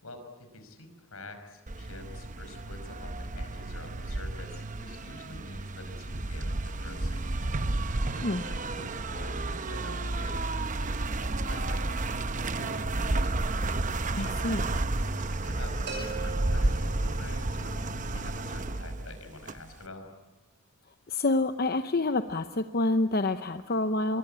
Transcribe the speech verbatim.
Well, if you see cracks, chips, or splits along the edges or on the surface, this usually means that it's damaged or corrosive. Hmm. So I actually have a plastic one that I've had for a while,